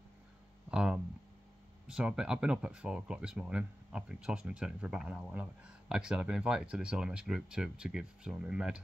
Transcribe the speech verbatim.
Um, so I've been, I've been up at four o'clock this morning. I've been tossing and turning for about an hour, and I've, like I said, I've been invited to this L M S group to to give some of my med